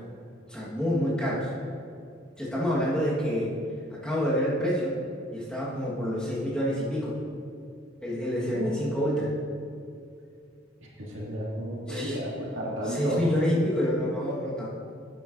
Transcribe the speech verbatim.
O sea, muy, muy caros. Estamos hablando de que acabo de ver el precio y estaba como por los seis millones y pico. El, el S veinticinco Ultra. seis millones y pico, yo no, no, no, no.